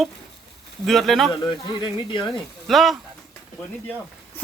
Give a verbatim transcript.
เดือดเลยเนาะเดือดเลยนี่เร่งนิดเดียวนี่เหรอเปิดนิดเดียว